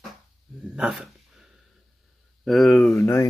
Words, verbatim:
Nothing. Oh, nine.